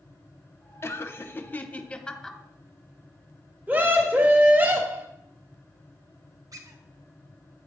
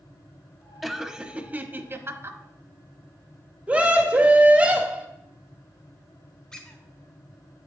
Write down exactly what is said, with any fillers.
Okay. Yeah.